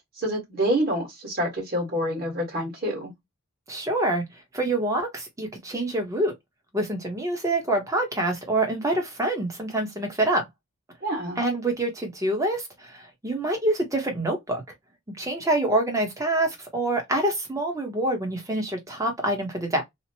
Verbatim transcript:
so that they don't s- start to feel boring over time, too? Sure. For your walks, you could change your route, listen to music or a podcast, or invite a friend sometimes to mix it up. Yeah. And with your to do list, you might use a different notebook, change how you organize tasks, or add a small reward when you finish your top item for the day.